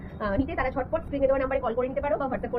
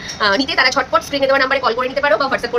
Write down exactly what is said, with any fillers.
নিতে তারা ঝটপট স্ক্রিনে দেওয়া নাম্বারে কল করে নিতে পারো বা হোয়াটসঅ্যাপ